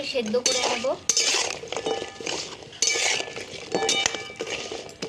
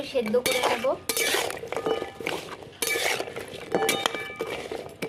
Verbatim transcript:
সেদ্ধ করে নেব।